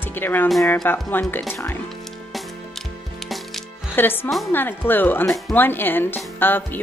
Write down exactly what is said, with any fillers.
to get around there about one good time. Put a small amount of glue on the one end of your